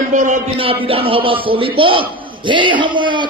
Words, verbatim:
দিনা বিধানসভা চলিব এই সময়ত